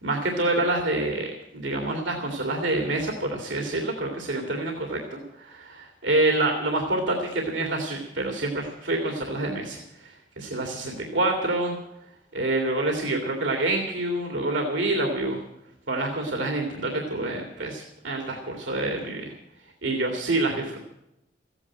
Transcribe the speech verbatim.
Más que todo eran las de, digamos, las consolas de mesa, por así decirlo, creo que sería un término correcto. Eh, la, lo más portátil que tenía es la Switch, pero siempre fui consolas de mesa. Que sea la sesenta y cuatro, eh, luego le siguió creo que la GameCube, luego la Wii y la Wii U. Fueron las consolas de Nintendo que tuve pues, en el transcurso de mi vida. Y yo sí las disfruto.